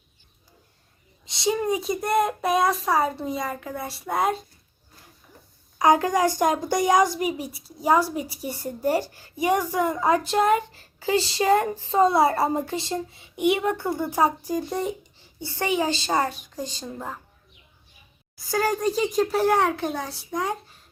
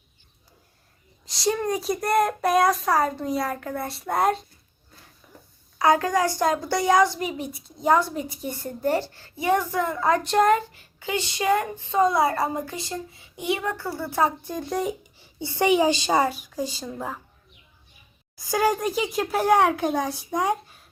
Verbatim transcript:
Şimdiki de beyaz sardunya arkadaşlar. Arkadaşlar bu da yaz bir bitki, yaz bitkisidir. Yazın açar, kışın solar ama kışın iyi bakıldığı takdirde ise yaşar kışında. Sıradaki küpeli arkadaşlar.